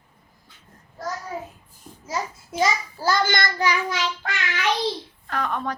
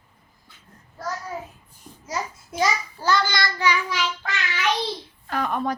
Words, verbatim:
แล้วแล้วเรามากระไรไปเอาเอามา